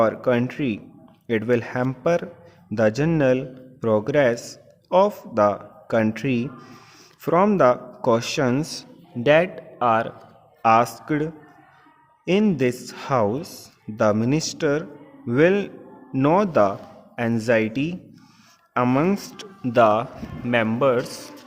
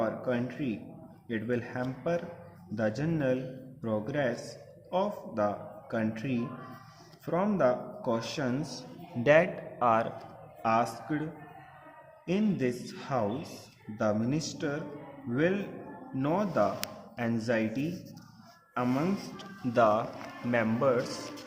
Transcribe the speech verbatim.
our country. It will hamper the general progress of the country. From the questions that are asked in this house, the minister will know the anxiety amongst the members